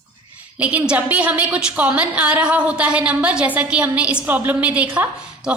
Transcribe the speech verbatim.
लेकिन जब भी हमें कुछ कॉमन आ रहा होता है नंबर, जैसा कि हमने इस प्रॉब्लम में देखा, तो